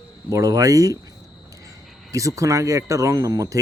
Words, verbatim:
বড় ভাই কিছুক্ষণ আগে একটা রং নাম্বার থেকে